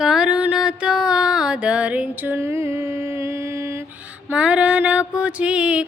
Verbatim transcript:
కరుణతో ఆదరించున్, మరణపు చీకటిలో